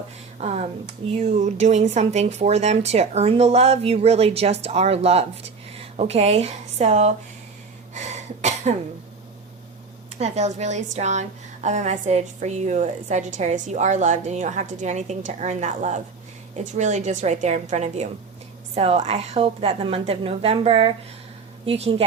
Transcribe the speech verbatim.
um, you doing something for them to earn the love. You really just are loved. Okay, so that feels really strong of a message for you, Sagittarius. You are loved, and you don't have to do anything to earn that love. It's really just right there in front of you. So I hope that the month of November, you can get